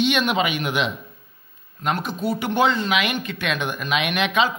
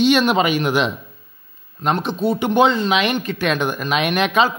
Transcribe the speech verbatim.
P എന്ന് പറയുന്നത് നമുക്ക് കൂട്ടുമ്പോൾ നയൻ കിട്ടേണ്ടത് നയനേക്കാൾ